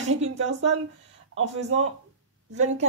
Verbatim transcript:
avec une personne en faisant vingt-quatre